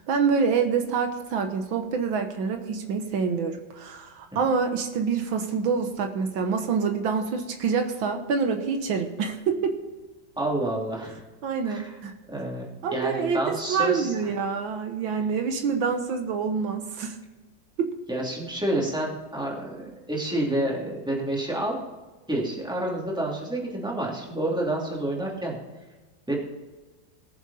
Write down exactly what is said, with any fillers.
Ben böyle evde sakin sakin sohbet ederken rakı içmeyi sevmiyorum. Ama işte bir fasılda olsak mesela masamıza bir dansöz çıkacaksa ben o rakıyı içerim. Allah Allah. Aynen. Ee, Ama böyle yani evde sarmıyor dansöz ya. Yani eve şimdi dansöz de olmaz. ya şimdi şöyle sen a- eşiyle benim eşi al ki eşi aranızda dansöze gidin ama şimdi orada dansöz oynarken ve